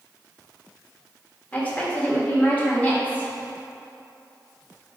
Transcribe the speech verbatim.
I expected it would be my turn next.